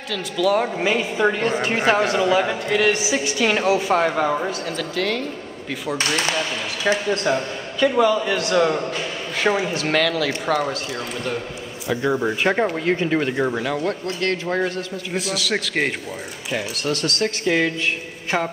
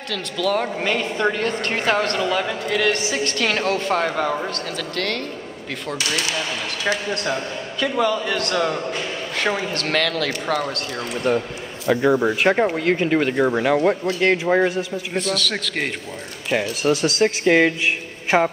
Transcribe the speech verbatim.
Captain's Blog, May thirtieth, two thousand eleven. It is sixteen oh five hours and the day before great happiness. Check this out. Kidwell is uh, showing his manly prowess here with a, a Gerber. Check out what you can do with a Gerber. Now, what, what gauge wire is this, Mister Kidwell? This is six gauge wire. Okay, so this is six gauge copper.